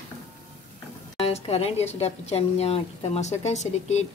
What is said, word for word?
Sekarang dia sudah pecah minyak. Kita masukkan sedikit